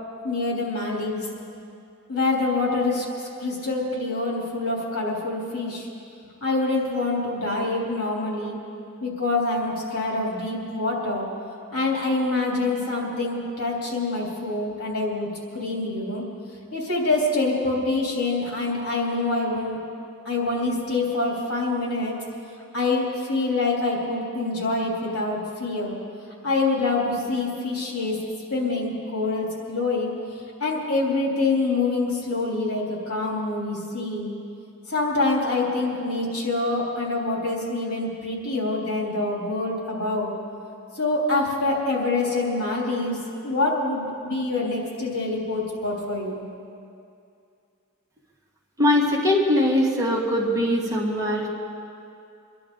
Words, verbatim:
near the Maldives, where the water is crystal clear and full of colorful fish. I wouldn't want to dive normally because I'm scared of deep water, and I imagine something touching my foot and I would scream, you know. If it is teleportation and I know I will, I only stay for five minutes, I feel like I could enjoy it without fear. I would love to see fishes swimming, corals glowing, and everything moving slowly like a calm movie scene. Sometimes I think nature underwater is even prettier than the world above. So, after Everest and Maldives, what would be your next teleport spot for you? My second place uh, could be somewhere